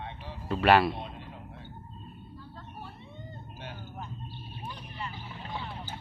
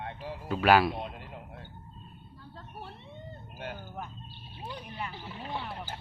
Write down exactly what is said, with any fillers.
รูปร่าง